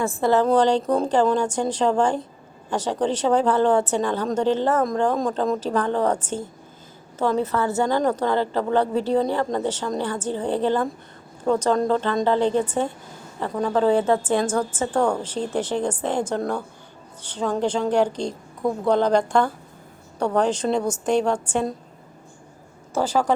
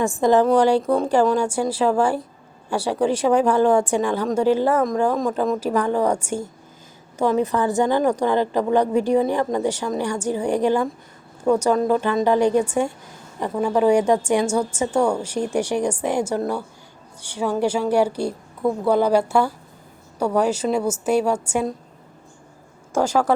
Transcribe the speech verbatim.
আসসালামু আলাইকুম, কেমন আছেন সবাই? আশা করি সবাই ভালো আছেন। আলহামদুলিল্লাহ আমরাও মোটামুটি ভালো আছি। তো আমি ফারজানা নতুন আরেকটা ব্লগ ভিডিও নিয়ে আপনাদের সামনে হাজির হয়ে গেলাম। প্রচণ্ড ঠান্ডা লেগেছে, এখন আবার ওয়েদার চেঞ্জ হচ্ছে, তো শীত এসে গেছে, এজন্য সঙ্গে সঙ্গে আর কি খুব গলা ব্যথা। তো ভয়েস শুনে বুঝতেই পারছেন। তো সকাল